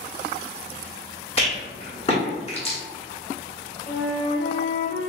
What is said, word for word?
(no speech)